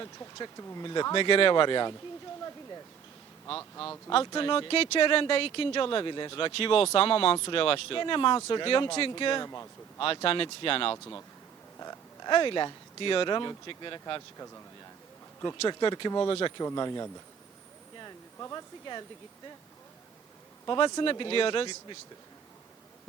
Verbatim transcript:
Çok çekti bu millet. Altın ne gereği var yani? İkinci olabilir. Altınok Keçiören'de ikinci olabilir. Rakip olsa ama Mansur Yavaş diyor. Gene Mansur gene diyorum Mansur, çünkü Mansur. Alternatif yani Altınok. Öyle diyorum. Gökçeklere karşı kazanır yani. Gökçekler kim olacak ki onların yanında? Yani babası geldi gitti. Babasını o biliyoruz. O iş bitmiştir.